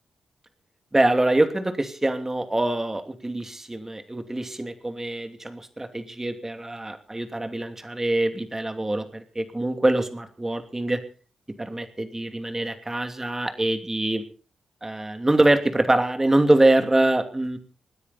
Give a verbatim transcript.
Beh, allora io credo che siano, uhm, utilissime utilissime come, diciamo, strategie per aiutare a bilanciare vita e lavoro, perché comunque lo smart working ti permette di rimanere a casa e di, ehm, non doverti preparare, non dover, mhmm